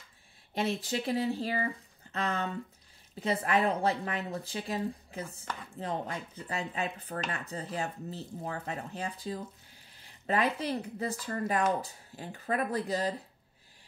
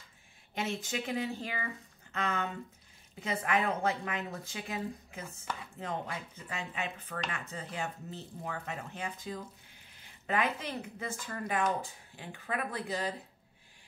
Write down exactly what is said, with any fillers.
any chicken in here, um, because I don't like mine with chicken, because, you know, I, I, I prefer not to have meat more if I don't have to. But I think this turned out incredibly good.